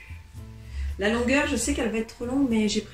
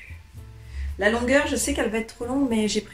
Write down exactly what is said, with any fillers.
La longueur, je sais qu'elle va être trop longue, mais j'ai pris